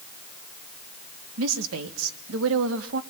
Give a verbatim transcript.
Missus Bates, the widow of a former